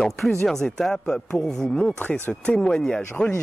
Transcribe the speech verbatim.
dans plusieurs étapes pour vous montrer ce témoignage religieux